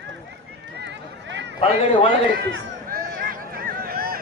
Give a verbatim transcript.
ಒಳಗಡೆ ಒಳಗಡೆ